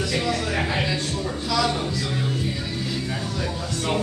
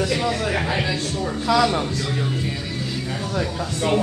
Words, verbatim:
It smells like condoms.